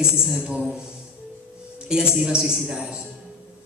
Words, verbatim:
se sebou. Ella se iba a suicidar.